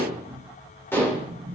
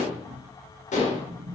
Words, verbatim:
(no speech)